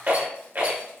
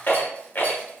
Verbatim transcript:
(no speech)